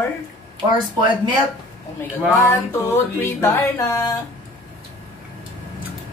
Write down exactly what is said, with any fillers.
Or spoiled milk. Oh my god. One, two, three, Darna.